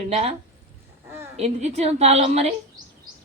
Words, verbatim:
ఎందుకు ఇచ్చిన తాళం మరి?